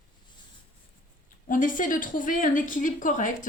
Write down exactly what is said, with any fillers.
On essaie de trouver un équilibre correct.